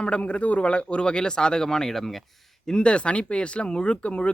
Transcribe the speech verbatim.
இடம்ங்கிறது ஒரு வள ஒரு வகையில் சாதகமான இடம்ங்க. இந்த சனி பெயர்ஸில் முழுக்க முழுக்க